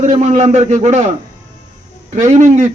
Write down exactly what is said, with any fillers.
మండలందరికీ కూడా ట్రైనింగ్